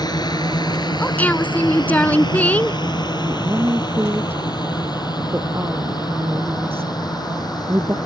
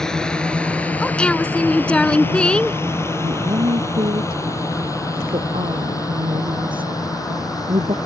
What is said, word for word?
Oh, Allison, you darling thing. One, two, put all on.